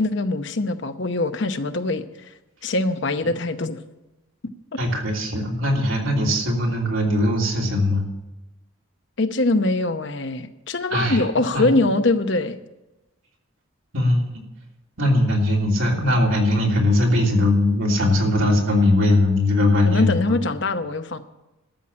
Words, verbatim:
那个母性的保护欲，我看什么都会先用怀疑的态度。太可惜了。那你还那你吃过那个牛肉刺身吗？哎，这个没有哎，真的吗？有哦，唉，和那牛对不对？嗯，那你感觉你这，那我感觉你可能这辈子都享受不到这个美味了。你这个观可能等念的话。他们长大了，我又放。